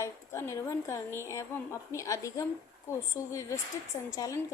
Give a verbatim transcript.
का निर्वहन करने एवं अपने अधिगम को सुव्यवस्थित संचालन